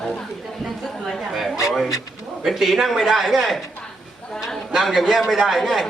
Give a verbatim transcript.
แม่โอยเป็นตีนั่งไม่ได้ไงนั่งอย่างเงี้ยไม่ได้ไง